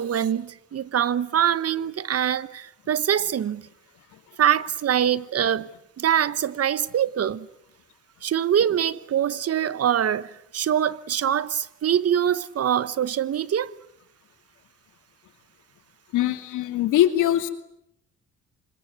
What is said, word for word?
when you count farming and processing. Facts like uh, that surprise people. Should we make poster or short shorts videos for social media? Mm, videos